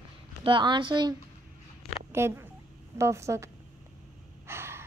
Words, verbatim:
But honestly, they both look